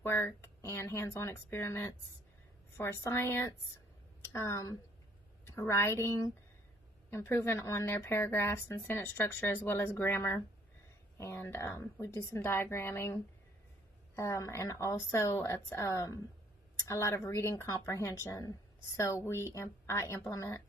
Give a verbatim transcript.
work and hands-on experiments for science, um, writing, improving on their paragraphs and sentence structure as well as grammar. And um, we do some diagramming, um, and also it's um, a lot of reading comprehension. So we imp I implement